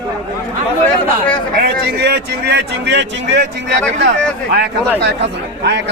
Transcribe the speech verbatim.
চিংড়ি চিংড়ি চিংড়ি চিংড়ি চিংড়ি